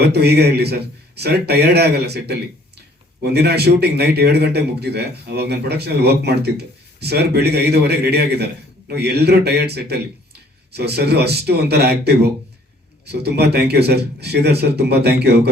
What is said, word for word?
ಇವತ್ತು ಈಗ ಇರಲಿ ಸರ್ ಸರ್ ಟಯರ್ಡ್ ಆಗಲ್ಲ ಸೆಟ್ಟಲ್ಲಿ. ಒಂದಿನ ಶೂಟಿಂಗ್ ನೈಟ್ ಏಳು ಗಂಟೆ ಮುಗ್ದಿದೆ, ಅವಾಗ ನಾನು ಪ್ರೊಡಕ್ಷನ್ ಅಲ್ಲಿ ವರ್ಕ್ ಮಾಡ್ತಿದ್ದೆ. ಸರ್ ಬೆಳಿಗ್ಗೆ ಐದುವರೆಗೆ ರೆಡಿ ಆಗಿದ್ದಾರೆ, ಎಲ್ಲರೂ ಟಯರ್ಡ್ ಸೆಟ್ಟಲ್ಲಿ. ಸೊ ಸರ್ ಅಷ್ಟು ಒಂಥರ ಆಕ್ಟಿವ್. ಸೊ ತುಂಬಾ thank you sir. Sridhar sir ತುಂಬಾ ಥ್ಯಾಂಕ್ ಯು.